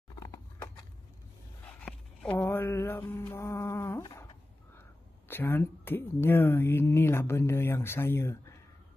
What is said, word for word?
Alamak, cantiknya, inilah benda yang saya